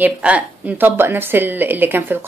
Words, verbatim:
يبقى نطبق نفس اللي كان في القاعدة.